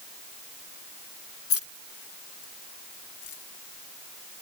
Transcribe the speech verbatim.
(no speech)